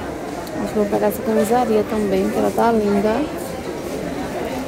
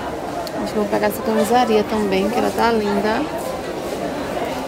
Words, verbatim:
Acho que vou pegar essa camisaria também, que ela tá linda.